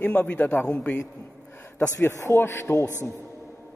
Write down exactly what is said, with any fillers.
immer wieder darum beten, dass wir vorstoßen